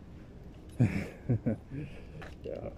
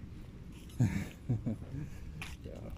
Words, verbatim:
Ja.